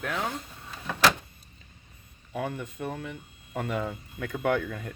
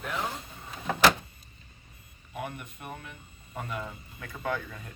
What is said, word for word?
Down. On the filament, on the MakerBot, you're going to hit